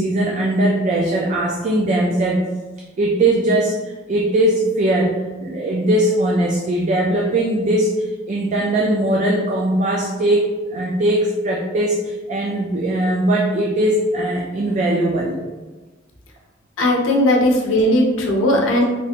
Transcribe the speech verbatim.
decision under pressure, asking themselves it is just it is fair, dishonesty. Developing this internal moral compass take, uh, takes practice, and uh, but it is uh, invaluable. I think that is really true. And